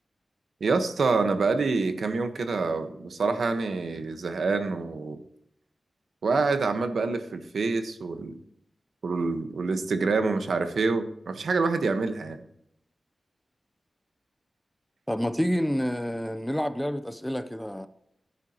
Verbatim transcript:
يا اسطى انا بقالي كام يوم كده بصراحه يعني زهقان و... وقاعد عمال بقلب في الفيس وال... وال... والانستجرام ومش عارف ايه مفيش حاجه الواحد يعملها يعني. طب ما تيجي ن- نلعب لعبة أسئلة كده.